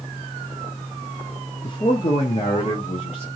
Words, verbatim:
The foregoing narrative was